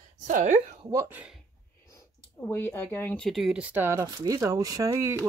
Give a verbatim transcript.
So what we are going to do to start off with, I will show you